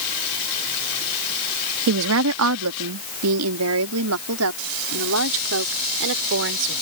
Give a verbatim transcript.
He was rather odd-looking, being invariably muffled up in a large cloak and a foreign suit.